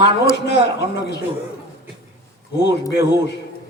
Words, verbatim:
মানুষ না অন্য কিছু, হুশ বেহুশ।